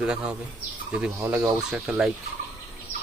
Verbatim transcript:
দেখা হবে। যদি ভালো লাগে অবশ্যই একটা লাইক